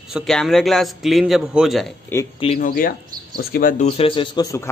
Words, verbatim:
so camera glass clean जब हो जाए, एक क्लीन हो गया, उसके बाद दूसरे से इसको सुखा